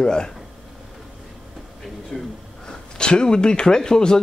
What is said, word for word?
Zero. Two. Two would be correct. What was the